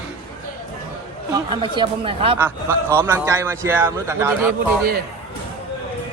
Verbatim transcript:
ให้มาเชียร์ผมหน่อยครับอ่ะขอกำลังใจมาเชียร์มนุษย์ต่างดาวพูดดีๆ